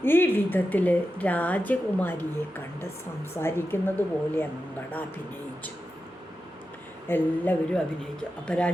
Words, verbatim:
ഈ വിധത്തിൽ രാജകുമാരിയെ കണ്ട് സംസാരിക്കുന്നത് പോലെ അങ്ങോട്ട് അഭിനയിച്ചു. എല്ലാവരും അഭിനയിച്ചു. അപ്പം